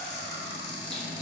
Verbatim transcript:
(no speech)